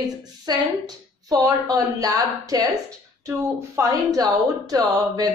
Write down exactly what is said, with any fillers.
is sent for a lab test to find out uh, whether